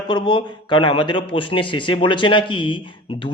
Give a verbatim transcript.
করব, কারণ আমাদেরও প্রশ্নে শেষে বলেছে নাকি